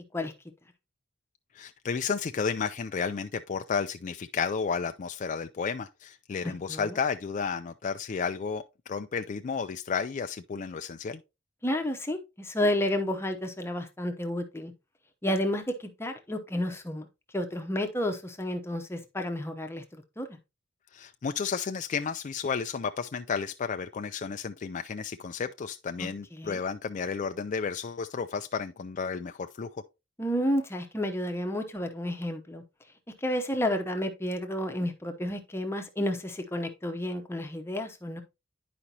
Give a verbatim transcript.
y cuáles quitar. Revisan si cada imagen realmente aporta al significado o a la atmósfera del poema. Leer en voz Ujú. alta ayuda a notar si algo rompe el ritmo o distrae y así pulen lo esencial. Claro, sí, eso de leer en voz alta suena bastante útil. Y además de quitar lo que no suma, ¿qué otros métodos usan entonces para mejorar la estructura? Muchos hacen esquemas visuales o mapas mentales para ver conexiones entre imágenes y conceptos. Ok. También prueban cambiar el orden de versos o estrofas para encontrar el mejor flujo. Mm, sabes que me ayudaría mucho ver un ejemplo. Es que a veces la verdad me pierdo en mis propios esquemas y no sé si conecto bien con las ideas o no.